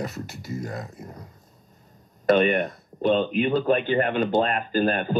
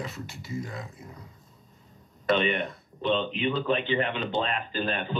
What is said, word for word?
effort to do that, you know. Oh, yeah. Well, you look like you're having a blast in that